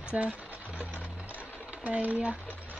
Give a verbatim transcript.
Leija.